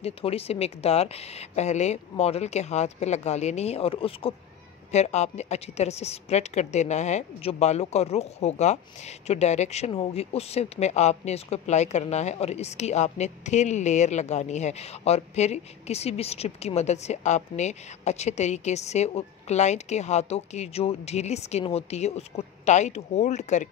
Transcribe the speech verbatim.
थोड़ी सी मिकदार पहले मॉडल के हाथ पे लगा लेनी है और उसको फिर आपने अच्छी तरह से स्प्रेड कर देना है। जो बालों का रुख होगा, जो डायरेक्शन होगी, उस सिमत में आपने इसको अप्लाई करना है और इसकी आपने थिन लेयर लगानी है और फिर किसी भी स्ट्रिप की मदद से आपने अच्छे तरीके से क्लाइंट के हाथों की जो ढीली स्किन होती है उसको टाइट होल्ड करके